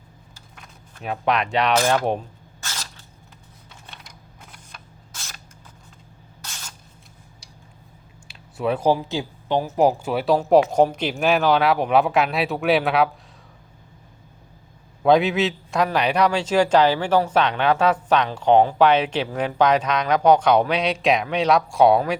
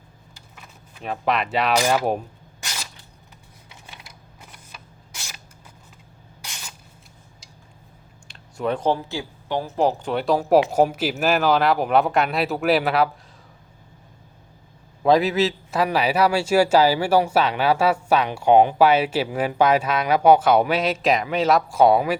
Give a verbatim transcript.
เนี่ยปาดยาวเลยครับผมสวยคมกริบตรงปกสวยตรงปกคมกริบแน่นอนนะครับผมรับประกันให้ทุกเล่มนะครับไว้พี่ๆท่านไหนถ้าไม่เชื่อใจไม่ต้องสั่งนะครับถ้าสั่งของไปเก็บเงินปลายทางแล้วพอเขาไม่ให้แกะไม่รับของไม่